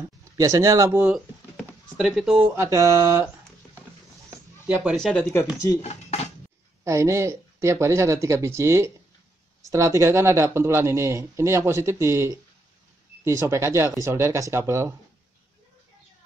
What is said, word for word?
Biasanya lampu strip itu ada tiap barisnya ada tiga biji. Nah ini tiap baris ada tiga biji. Setelah tiga kan ada pentulan ini. Ini yang positif di disobek aja, disolder, kasih kabel.